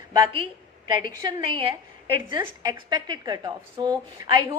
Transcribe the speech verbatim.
बाकी प्रेडिक्शन नहीं है, it's just expected cut off. So I hope